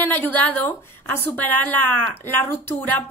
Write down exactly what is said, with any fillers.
han ayudado a superar la, la ruptura.